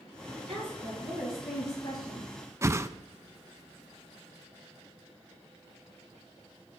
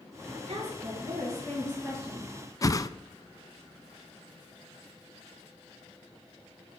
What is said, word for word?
Ask the very strange question.